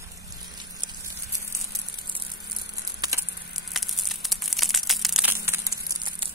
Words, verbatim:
(no speech)